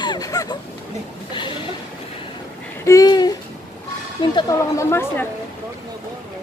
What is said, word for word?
Ih, minta tolong sama masnya.